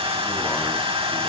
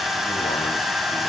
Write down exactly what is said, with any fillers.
Good morning.